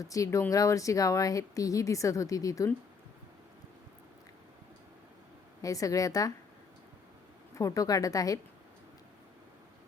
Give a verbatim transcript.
ची डोंगरावरची गावं आहेत तीही दिसत होती तिथून. हे सगळे आता फोटो काढत आहेत.